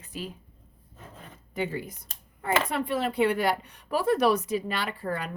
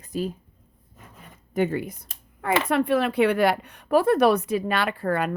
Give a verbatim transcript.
sixty degrees. All right, so I'm feeling okay with that. Both of those did not occur on